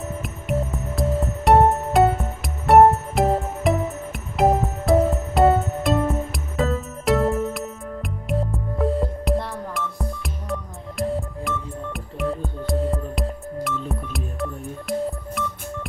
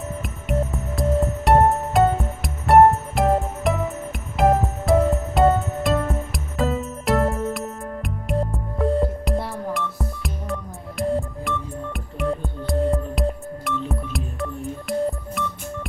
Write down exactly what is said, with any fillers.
(no speech)